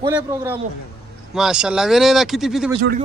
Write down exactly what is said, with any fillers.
Pune programme माशाल्लाह. वेने किती पिती छूट